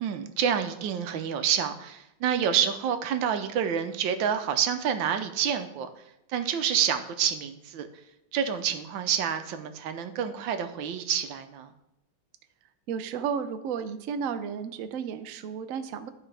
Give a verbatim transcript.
嗯，这样一定很有效。那有时候看到一个人，觉得好像在哪里见过，但就是想不起名字，这种情况下，怎么才能更快的回忆起来呢？有时候如果一见到人觉得眼熟，但想不